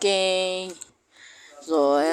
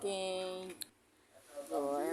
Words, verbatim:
Okay. So,